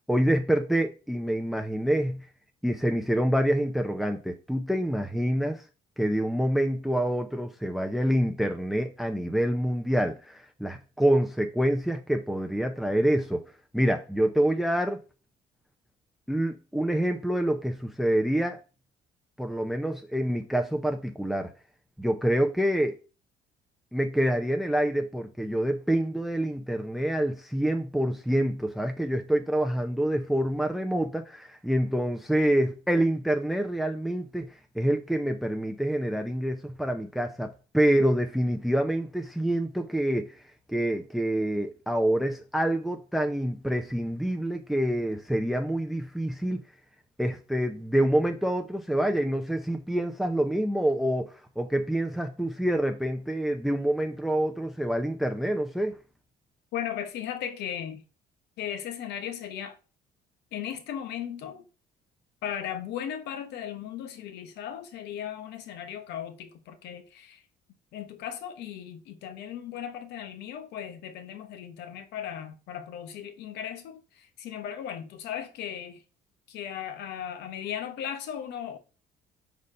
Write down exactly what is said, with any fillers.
Hoy desperté y me imaginé y se me hicieron varias interrogantes. ¿Tú te imaginas que de un momento a otro se vaya el Internet a nivel mundial? Las consecuencias que podría traer eso. Mira, yo te voy a dar l- un ejemplo de lo que sucedería, por lo menos en mi caso particular. Yo creo que me quedaría en el aire porque yo dependo del internet al cien por ciento. Sabes que yo estoy trabajando de forma remota y entonces el internet realmente es el que me permite generar ingresos para mi casa, pero definitivamente siento que, que, que ahora es algo tan imprescindible que sería muy difícil este, de un momento a otro se vaya. Y no sé si piensas lo mismo o, o qué piensas tú si de repente de un momento a otro se va el internet, no sé. Bueno, pues fíjate que, que ese escenario sería en este momento, para buena parte del mundo civilizado, sería un escenario caótico, porque en tu caso y, y también buena parte en el mío, pues dependemos del Internet para, para producir ingresos. Sin embargo, bueno, tú sabes que, que a, a- a mediano plazo uno